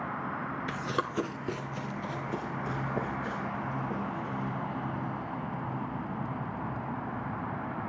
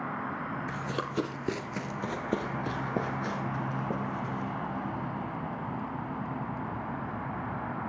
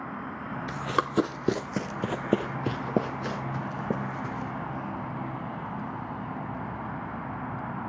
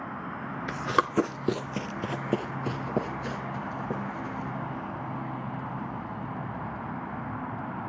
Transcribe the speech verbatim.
(no speech)